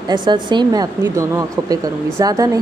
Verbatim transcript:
ऐसा सेम मैं अपनी दोनों आँखों पे करूँगी, ज़्यादा नहीं।